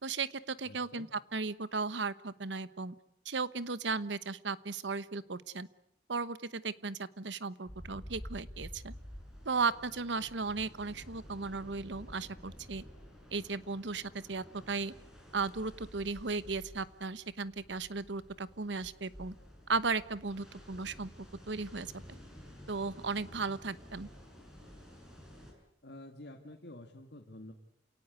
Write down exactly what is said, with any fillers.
তো সেক্ষেত্র হু, থেকেও হু। কিন্তু আপনার ইগোটাও হার্ট হবে না এবং সেও কিন্তু জানবে যে আসলে আপনি সরি ফিল করছেন। পরবর্তীতে দেখবেন যে আপনাদের সম্পর্কটাও ঠিক হয়ে গিয়েছে। তো আপনার জন্য আসলে অনেক, অনেক শুভকামনা রইলো। আশা করছি এই যে বন্ধুর সাথে যে এতটাই আ দূরত্ব তৈরি হয়ে গিয়েছে আপনার, সেখান থেকে আসলে দূরত্বটা কমে আসবে এবং আবার একটা বন্ধুত্বপূর্ণ সম্পর্ক তৈরি হয়ে যাবে। তো অনেক ভালো থাকবেন। আ জি, আপনাকে অসংখ্য ধন্য